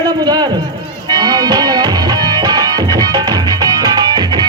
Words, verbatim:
उधार